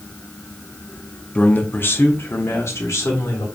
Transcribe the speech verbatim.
During the pursuit, her master suddenly